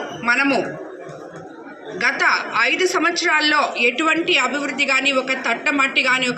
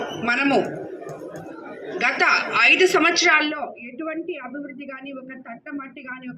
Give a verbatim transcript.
మనము గత ఐదు సంవత్సరాల్లో ఎటువంటి అభివృద్ధి కానీ ఒక తట్టమట్టి కానీ